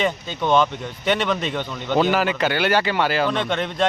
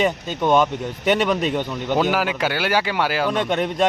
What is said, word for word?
ਤੇ ਇੱਕ ਉਹ ਆਪ ਹੀ ਗਏ, ਤਿੰਨ ਬੰਦੇ ਗਏ ਸੁਣ ਲਈ। ਉਹਨਾਂ ਨੇ ਘਰੇ ਲਿਜਾ ਕੇ ਮਾਰਿਆ? ਉਹਨੇ ਘਰੇ